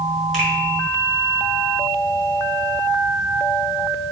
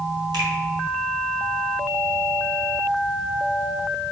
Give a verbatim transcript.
(no speech)